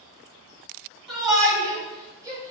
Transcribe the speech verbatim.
(no speech)